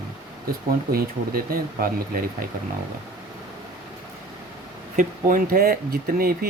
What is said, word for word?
तो इस पॉइंट को यहीं छोड़ देते हैं, बाद में क्लैरिफाई करना होगा। फिफ्थ पॉइंट है, जितने भी